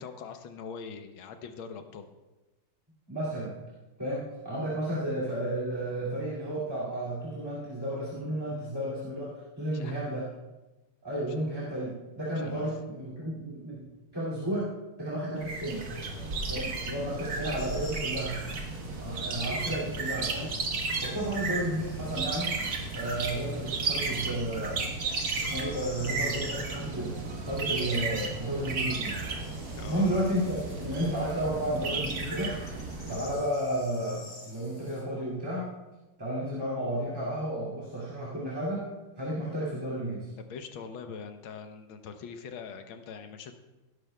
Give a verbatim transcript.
توقع اصلا ان هو ي- يعدي في دوري الابطال. مثلا فاهم، عندك مثلا زي الف- الفريق اللي هو بتاع مع توتو نانتس ده، ولا اسمه نونو نانتس ده، ولا اسمه اللي هو مش عارف. توتنهام ده. ايوه مش توتنهام تقريبا، ده مش كان خلاص عارف. من كام من كام اسبوع، ده كان واخد مركز تاني. فاهم؟ اللي هو مركز تاني على اوروبا كلها، على على الفرق كلها. فاهم؟ وخصوصا هو الدوري الانجليزي مثلا يعني، آه، دوري الانجليزي خرج آه، اسمه ايه، آه، اللي هو الدوري خرج الدوري الانجليزي. المهم دلوقتي انت، بما انت عايز تعرف عن الدوري الانجليزي كده، تعالى بقى لو انت كده فاضي وبتاع، تعالى ننزل نقعد مع بعضينا كده على القهوه، بص اشرح لك كل حاجه، خليك محترف في الدوري الانجليزي. طب قشطة والله بقى، انت انت قلت لي فرقة جامدة يعني مانشستر